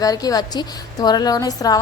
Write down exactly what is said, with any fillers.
గారికి వచ్చి త్వరలోనే శ్రావణ